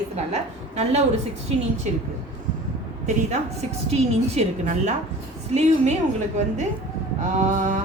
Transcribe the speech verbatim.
இதனால நல்ல ஒரு சிக்ஸ்டீன் இன்ச் இருக்குது, தெரியுதா? சிக்ஸ்டீன் இன்ச் இருக்குது நல்லா. ஸ்லீவுமே உங்களுக்கு வந்து